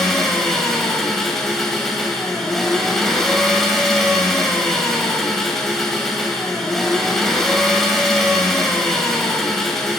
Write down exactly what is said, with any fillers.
(no speech)